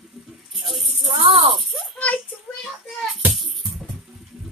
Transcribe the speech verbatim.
That was wrong. I dropped it.